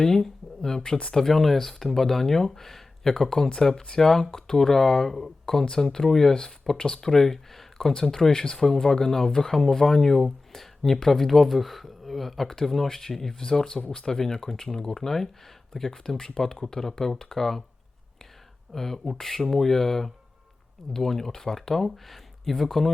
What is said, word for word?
przedstawione jest w tym badaniu jako koncepcja, która koncentruje, podczas której koncentruje się swoją uwagę na wyhamowaniu nieprawidłowych aktywności i wzorców ustawienia kończyny górnej. Tak jak w tym przypadku terapeutka utrzymuje dłoń otwartą i wykonuje